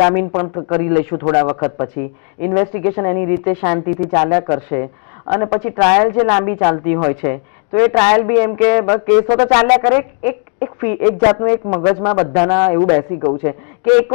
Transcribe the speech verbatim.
જામીન પણ કરી લઈશું થોડા વખત પછી, ઇન્વેસ્ટિગેશન એની રીતે શાંતિથી ચાલ્યા કરશે અને પછી ટ્રાયલ જે લાંબી ચાલતી હોય છે તો એ ટ્રાયલ બી એમ કે કેસો તો ચાલ્યા કરે, એક એક એક જાતનું એક મગજમાં બધાના એવું બેસી ગયું છે કે એક